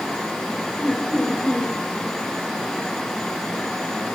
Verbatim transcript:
(no speech)